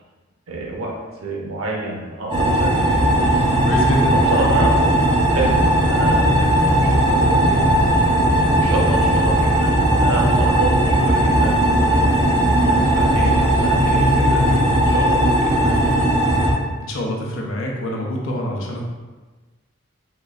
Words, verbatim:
آآ وقت معيّن أقدر كويس جدًا بصراحة حلو. إن شاء الله، إن شاء الله أنا هاضبّطه وأشوفك جدًا. إن شاء الله تفرق معاك، وأنا موجود طبعًا علشانها.